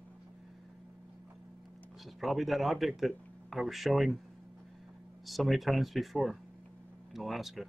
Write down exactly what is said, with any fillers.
This is probably that object that I was showing so many times before in Alaska.